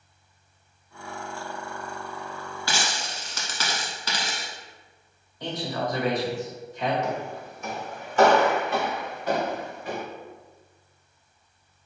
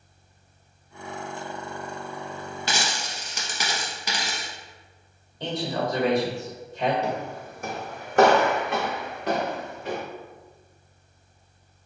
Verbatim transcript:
Ancient observations. Cat